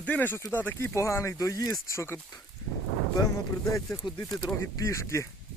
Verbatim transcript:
Єдине, що сюди такий поганий доїзд, що певно прийдеться ходити трохи пішки.